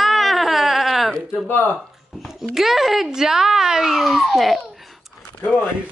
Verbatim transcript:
Good job, Yusuf. Come on.